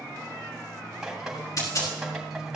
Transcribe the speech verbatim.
(no speech)